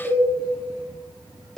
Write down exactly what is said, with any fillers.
(no speech)